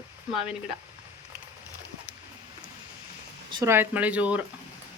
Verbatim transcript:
ಮಾವಿನ ಗಿಡ ಶುರು ಆಯ್ತು ಮಳೆ ಜೋರು.